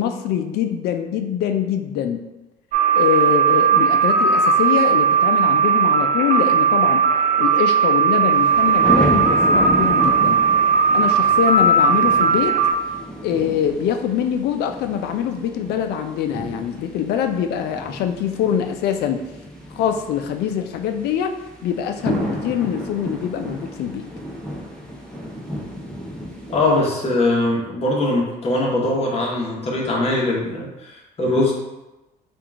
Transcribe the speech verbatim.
مصري جدا جدا جدا، من الاكلات الاساسيه اللي بتتعمل عندهم على طول، لان طبعا القشطه واللبن والخمره البلدي متوفره عندهم جدا. انا شخصيا لما بعمله في البيت بياخد مني جهد اكتر ما بعمله في بيت البلد عندنا. يعني في بيت البلد بيبقى عشان في فرن اساسا خاص لخبيز الحاجات دي، بيبقى اسهل بكتير من الفرن اللي بيبقى موجود في البيت. اه بس برضه كنت وانا بدور عن طريقه عمايل الرز